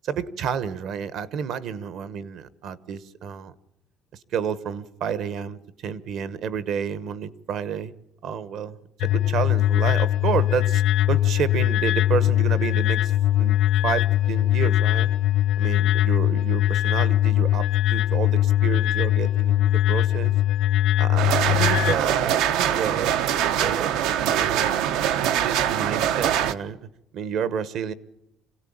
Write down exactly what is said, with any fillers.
It's a big challenge, right? I can imagine. uh, I mean, at this uh, schedule from five a m to ten p m every day, Monday to Friday. Oh well, it's a good challenge for life. Of course, that's going to shape in the, the person you're gonna be in the next mm, five to ten years, right? I mean, your your personality, your aptitude, all the experience you're getting in the process. Uh, I think uh, I think uh, uh, this mindset, right? I mean, you're Brazilian.